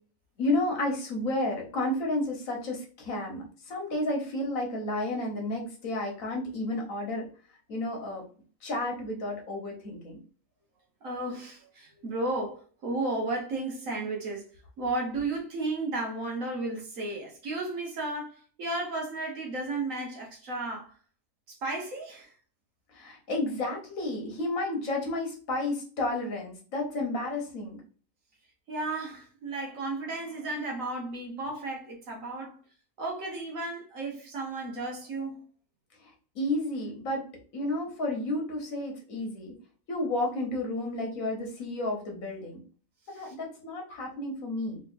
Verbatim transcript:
You know, I swear, confidence is such a scam. Some days I feel like a lion, and the next day I can't even order, you know, a chat without overthinking. Uh, Bro, who overthinks sandwiches? What do you think the vendor will say? Excuse me, sir, your personality doesn't match extra spicy? Exactly. He might judge my spice tolerance. That's embarrassing. Yeah, like confidence isn't about being perfect, it's about okay, even if someone judges you. Easy, but you know, for you to say it's easy, you walk into a room like you are the C E O of the building. But that- that's not happening for me.